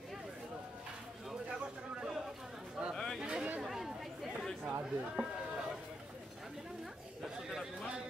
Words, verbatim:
আদে